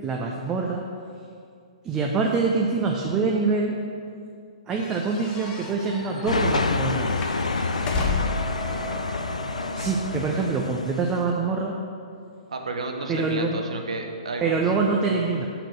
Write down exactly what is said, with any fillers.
la mazmorra, y aparte de que encima sube de nivel, hay otra condición que puede ser una doble mazmorra. Sí, que por ejemplo completas la mazmorra, ah, porque no, no pero, luego, sino que hay... pero luego no termina.